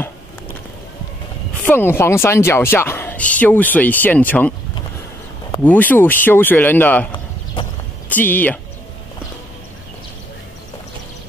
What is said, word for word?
凤凰山脚下修水县城，无数修水人的记忆。